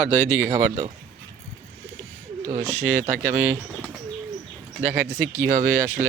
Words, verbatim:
দাও, এদিকে খাবার দাও। তো সে তাকে আমি দেখাইতেছি কিভাবে আসলে